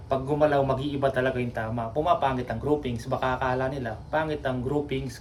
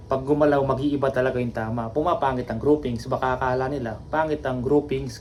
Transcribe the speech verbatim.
Pag gumalaw, mag-iiba talaga yung tama. Pumapangit ang groupings. Baka akala nila, pangit ang groupings